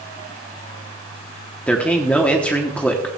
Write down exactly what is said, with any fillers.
There came no answering click.